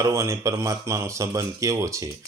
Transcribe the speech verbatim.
અને પરમાત્માનો સંબંધ કેવો છે?